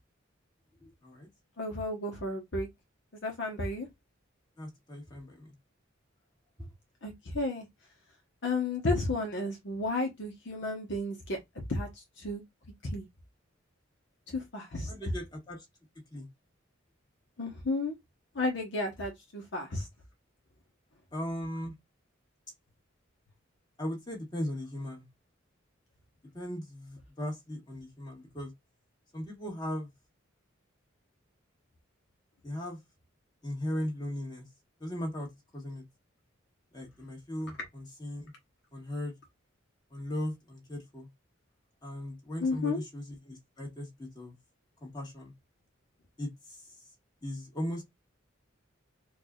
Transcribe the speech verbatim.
All right. What if I will go for a break? Is that fine by you? That's totally fine by me. Okay. Um, this one is, why do human beings get attached too quickly, too Why fast? they get attached too quickly? Mm-hmm. Why they get attached too fast? Um, I would say it depends on the human. Depends v- vastly on the human because some people have they have inherent loneliness. Doesn't matter what is causing it. Like they might feel unseen, unheard, unloved, uncared for. And when somebody Mm-hmm. shows you the slightest bit of compassion, it's is almost